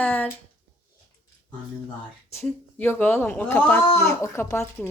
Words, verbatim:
Anı var. Yok oğlum o Yok. kapatmıyor. O kapatmıyor.